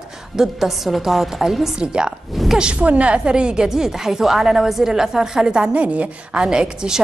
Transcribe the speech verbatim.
ضد السلطات المصرية. كشف ثري جديد، حيث أعلن وزير الآثار خالد عناني عن اكتشاف